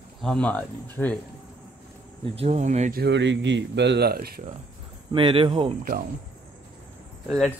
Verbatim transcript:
हमारी ट्रेन जो हमें छोड़ेगी बल्लाशाह, मेरे होम टाउन। लेट्स